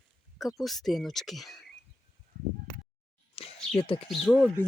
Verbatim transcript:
капустиночки. Я так відро